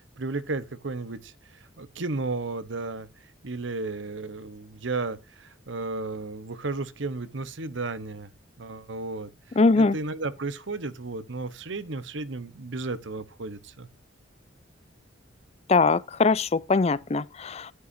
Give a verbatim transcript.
привлекает какое-нибудь кино, да, или я э, выхожу с кем-нибудь на свидание, а, вот. Это Мгм. иногда происходит, вот, но в среднем, в среднем без этого обходится. Так, хорошо, понятно.